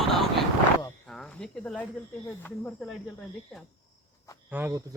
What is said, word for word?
देखिए तो लाइट जलते हुए दिन भर से लाइट जल रहा है, देखते आप। हाँ वो तो